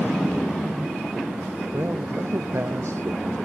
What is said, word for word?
Well, let me pass.